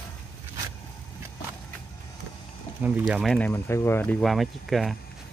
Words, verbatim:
Nên bây giờ mấy anh này mình phải qua, đi qua mấy chiếc